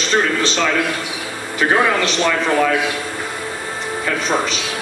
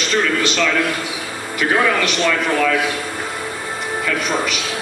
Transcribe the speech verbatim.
student decided to go down the slide for life head first.